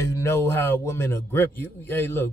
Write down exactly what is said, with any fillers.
You know how women will grip you. Hey, look.